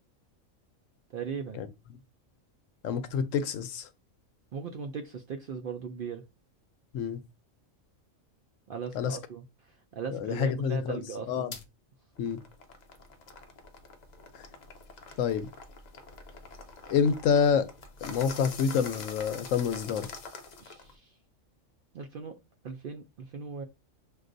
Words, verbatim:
تقريبا. يعني أو ممكن تكون تكساس. ممكن تكون تكساس، تكساس برضو كبيرة. مم. ألاسكا ألاسكا. أصلا. ألاسكا دي اللي هي حاجة كلها تانية تلج خالص أصلا. اه. مم. طيب، امتى موقع تويتر آه، تم إصداره؟ ألفين و... ألفين ألفين وواحد.